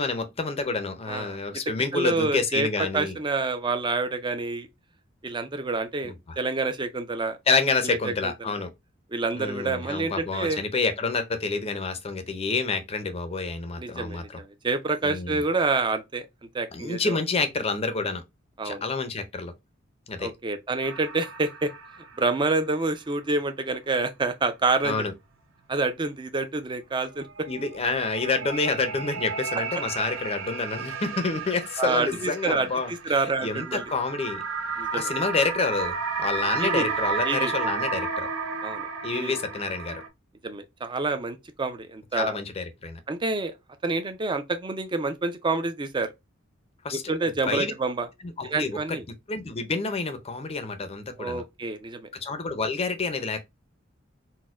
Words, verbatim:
అని మొత్తం అంతా కూడాను. ఆ! ఆ! ఈ స్విమ్మింగ్ పూల్‌లో 'టెక్కలిలో' దూకే సీన్ గాని 'జయప్రకాష్' న వాళ్ళ ఆవిడ గాని, వీళ్ళందరూ గూడా అంటే అబ్బా! 'తెలంగాణ శకుంతల', 'తెలంగాణ 'పల్లె శకుంతల' శకుంతల' అవును. వీళ్ళందరూ గూడా హ్మ్. మళ్ళీ అబ్బా! ఏంటంటే పాపం చనిపోయి ఎక్కడున్నారో తెలీదు గాని వాస్తవంగా అయితే ఏం యాక్టర్ అండి బాబోయ్! ఆయన మాత్రం నిజమే. మాత్రం. నిజమే. 'జయప్రకాష్' హ్మ్. గూడా అంతే. అంతే యాక్టింగ్ మంచి చేసేవాడు. మంచి యాక్టర్‌లు అందరూ కూడాను. అవును. చాలా మంచి యాక్టర్‌లు. అదే. ఓకే. తనేంటంటే బ్రహ్మానందము షూట్ చేయమంటే గనక ఆ కారణం అవును. అది అడ్డుంది, ఇది అడ్డుంది నేను కాల్చను. ఇది ఆ! ఇది అడ్డుంది, అది అడ్డుంది అని చెప్పేసనంటే, మా సార్ ఇక్కడికి అడ్డుందన్నాను. ఆ! అస్సలు అడ్డు నిజంగా తీసుకురా, అడ్డు అబ్బా! తీసుకురారా అంటాడు ఎంత మళ్ళీ. కామెడీ. ఆ నిజమే. సినిమాకి డైరెక్టర్ ఎవరు? వాళ్ళ నాన్నే 'ఈవీ', డైరెక్టర్. 'అల్లరి 'ఈవీ', నరేష్' వాళ్ళ నాన్నే డైరెక్టర్. అవును. 'ఈవీవి 'ఈవీ'. సత్యనారాయణ' గారు. నిజమే. చాలా మంచి కామెడీ. ఎంత చాలా మంచి డైరెక్టర్ ఆయన. అంటే అతనేంటంటే అంతకుముందు ఇంకా మంచి మంచి కామెడీస్ తీశారు. ఫస్ట్ గుర్తుంటే 'జంబలకి భయం' బంబ' కామెడీ ఒక ఇలాంటివన్నీ. డిఫరెంట్ విభిన్నమైన కామెడీ అన్నమాట అదంతా కూడాను. ఓకే. నిజమే. ఒక చోట కూడా వల్గారిటీ అనేది లేకుండా